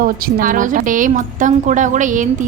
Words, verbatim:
వచ్చింది. ఆ రోజు డే మొత్తం కూడా కూడా ఏం